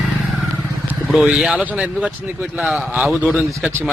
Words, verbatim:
ఇప్పుడు ఈ ఆలోచన ఎందుకు వచ్చింది? ఇట్లా ఆవు దూడని తీసుకొచ్చి